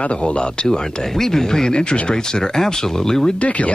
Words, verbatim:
The holdout too, aren't they? We've been yeah. paying interest yeah. rates that are absolutely ridiculous.